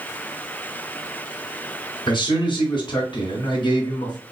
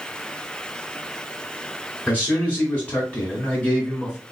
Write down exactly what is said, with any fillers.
As soon as he was tucked in, I gave him a